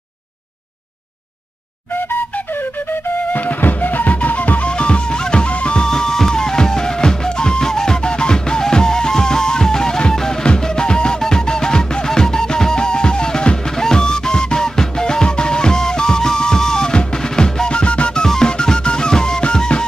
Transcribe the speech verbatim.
(no speech)